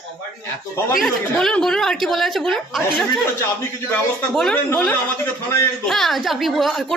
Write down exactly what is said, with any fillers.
বলুন বলুন আর কি বলা আছে বলুন, আপনি কিছু ব্যবস্থা বলুন বলুন। হ্যাঁ আপনি